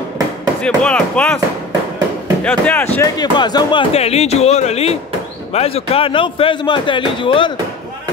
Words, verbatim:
Desembola fácil. Eu até achei que ia fazer um martelinho de ouro ali, mas o cara não fez o martelinho de ouro.